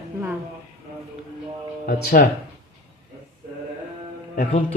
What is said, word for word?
না। আচ্ছা, এখন